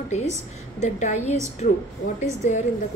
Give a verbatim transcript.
is the die is true. What is there in the